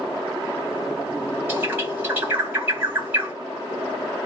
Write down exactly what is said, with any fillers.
(no speech)